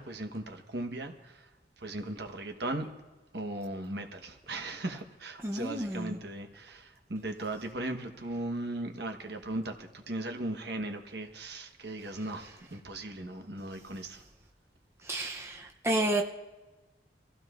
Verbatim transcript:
puedes encontrar cumbia, puedes encontrar reggaetón o metal. O sea, básicamente de, de todo a ti. Por ejemplo, tú, mm, a ver, quería preguntarte, ¿tú tienes algún género que, que digas, no, imposible, no, no doy con esto? Eh,